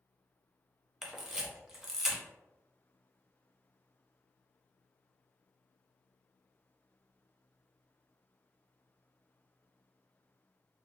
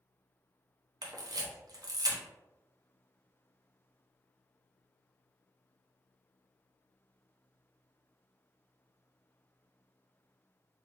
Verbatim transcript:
(no speech)